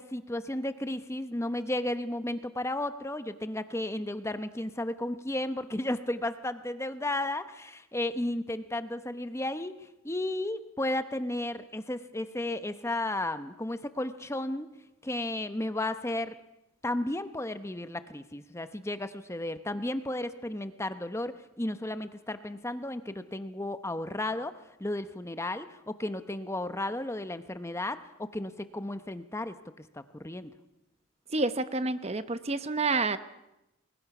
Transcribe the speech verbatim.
situación de crisis no me llegue de un momento para otro, yo tenga que endeudarme quién sabe con quién, porque ya estoy bastante endeudada, eh, intentando salir de ahí, y pueda tener ese, ese, esa, como ese colchón que me va a hacer también poder vivir la crisis, o sea, si llega a suceder, también poder experimentar dolor y no solamente estar pensando en que no tengo ahorrado lo del funeral o que no tengo ahorrado lo de la enfermedad o que no sé cómo enfrentar esto que está ocurriendo. Sí, exactamente. De por sí es una